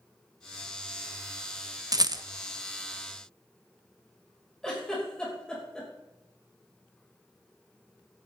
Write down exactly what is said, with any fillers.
(no speech)